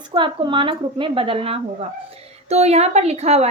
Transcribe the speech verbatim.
इसको आपको मानक रूप में बदलना होगा। तो यहाँ पर लिखा हुआ